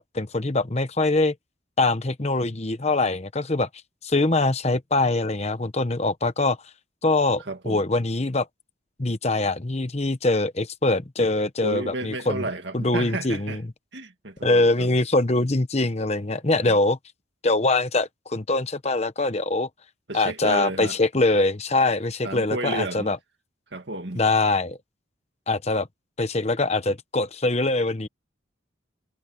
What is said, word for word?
เป็นคนที่แบบไม่ค่อยได้ตามเทคโนโลยีเท่าไร เงี้ย ก็คือแบบซื้อมาใช้ไป อะไรเงี้ย คุณต้นนึกออกเปล่า? ก็ ก็ โอครับผ้โฮ ม วันนี้แบบดีใจอะที่ ที่เจอเอ็กซ์เพิร์ต เจอ เจอุ๊ย ไมอแบบ่ ไม่เท่มีคนาไรครับ รู้จริง ไม่เๆ เท่อาไรอ มี ครับ มีคนรู้จริง ๆ อะไรเงี้ย เนี่ยเดี๋ยว เดี๋ยววางจากคุณต้นใช่เปล่า? แล้วก็เดี๋ยวไปเชอาจ็กจะไปเชเลยครับ ็กเลย ใช่ ไปเช็กเลย สามถแล้้วก็อาจจวยเหลือง ะแบบ ครับผม ได้ อาจจะแบบไปเช็ก แล้วก็อาจจะกดซื้อเลยวันนี้